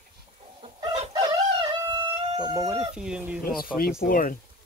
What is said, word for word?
But what are they feeding these motherfuckers? Free porn.